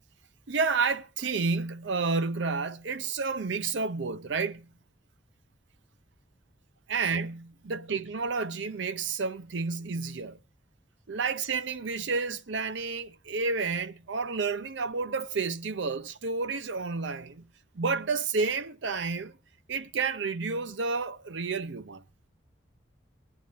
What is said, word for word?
Yeah, I think, uh, Rukraj, it's a mix of both, right? And the technology makes some things easier, like sending wishes, planning event, or learning about the festival stories online. But the same time, it can reduce the real human.